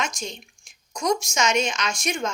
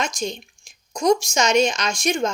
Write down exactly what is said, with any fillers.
खूप सारे आशीर्वाद